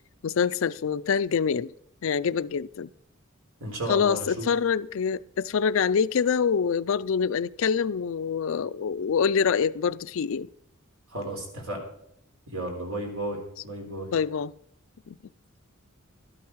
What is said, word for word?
مسلسل في منتهى الجمال، هيعجبك جدا. ان شاء الله خلاص اشوف. اتفرج اتفرج عليه كده، وبرضه نبقى نتكلم و... وقول لي رأيك برضه فيه ايه. خلاص اتفقنا. يلا باي باي باي باي. باي باي.